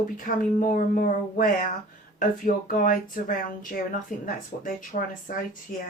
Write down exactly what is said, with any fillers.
becoming more and more aware of your guides around you, and I think that's what they're trying to say to you.